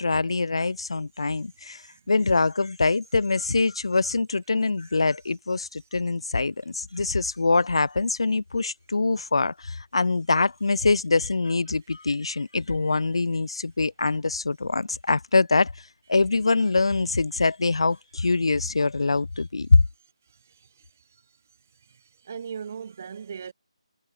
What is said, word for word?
rarely arrives on time. When Raghav died, the message wasn't written in blood, it was written in silence. This is what happens when you push too far, and that message doesn't need repetition, it only needs to be understood once. After that, everyone learns exactly how curious you're allowed to be. And you know, then there